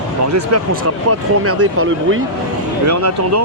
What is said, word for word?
Alors j'espère qu'on ne sera pas trop emmerdé par le bruit, mais en attendant,